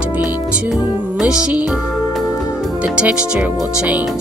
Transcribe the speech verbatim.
to be too mushy, the texture will change.